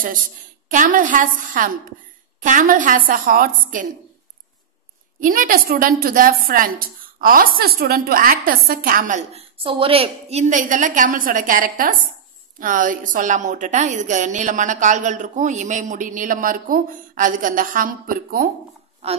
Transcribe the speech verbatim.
Camel has hump. Camel has a hard skin. Invite a student to the front. Ask the student to act as a camel. So, ஒரு இந்த இதெல்லாம் camels ஓட characters சொல்லாம விட்டுட்டேன். இதுக்கு நீளமான கால்கள் இருக்கும், இமை முடி நீளமா இருக்கும், அதுக்கு அந்த hump இருக்கும்.